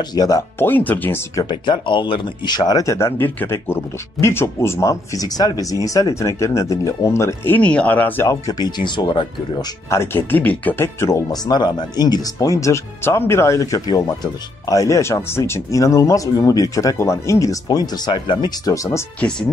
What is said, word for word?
ya da pointer cinsi köpekler avlarını işaret eden bir köpek grubudur. Birçok uzman fiziksel ve zihinsel yetenekleri nedeniyle onları en iyi arazi av köpeği cinsi olarak görüyor. Hareketli bir köpek türü olmasına rağmen İngiliz Pointer tam bir aile köpeği olmaktadır. Aile yaşantısı için inanılmaz uyumlu bir köpek olan İngiliz Pointer sahiplenmek istiyorsanız kesinlikle